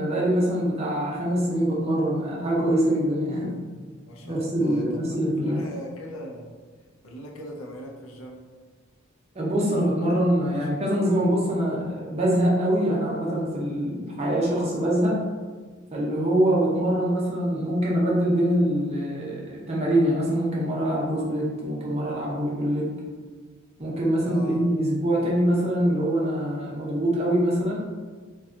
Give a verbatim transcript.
بقى لي مثلا بتاع خمس سنين بتمرن، حاجة كويسة جدا يعني. ما شاء نفس الله. ال... طب نفس بال- الاتجاه. بالراحة كده، قول لنا كده تمرينات في الجيم. بص انا بتمرن يعني كذا نظام. بص انا بزهق قوي يعني، عامة في الحياة شخص بزهق. فاللي هو بتمرن مثلا ممكن ابدل بين ال- التمارين. يعني مثلا ممكن مرة العب برو سبليت، ممكن مرة العب بول بول ليج. ممكن مثلا اه. تلاقيني اسبوع تاني مثلا اللي هو انا مضغوط قوي مثلا،